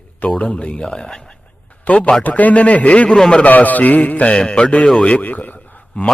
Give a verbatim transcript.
ਤੋੜਨ ਲਈ ਆਇਆ ਹੈ। ਤੋ ਭੱਟ ਕਹਿੰਦੇ ਨੇ, ਹੇ ਗੁਰੂ ਅਮਰਦਾਸ ਜੀ, ਤੈਂ ਪੜ੍ਹਿਓ ਇੱਕ